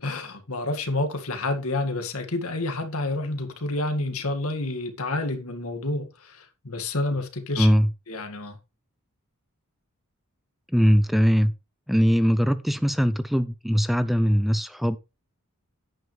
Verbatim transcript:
ما أعرفش موقف لحد يعني، بس أكيد أي حد هيروح لدكتور يعني إن شاء الله يتعالج من الموضوع، بس أنا ما أفتكرش آه. يعني آه. إمم، تمام. يعني ما جرّبتش مثلًا تطلب مساعدة من ناس صحاب؟